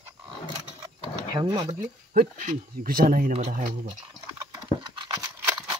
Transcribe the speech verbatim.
Hayang ma badli. Hut, bisa nahi nama dah hayang ba.